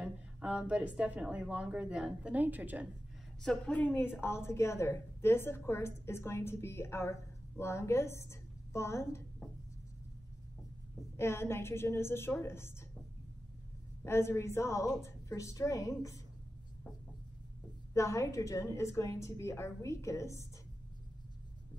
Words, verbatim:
um, but it's definitely longer than the nitrogen. So putting these all together, this of course is going to be our longest bond, and nitrogen is the shortest. As a result, for strength, the hydrogen is going to be our weakest,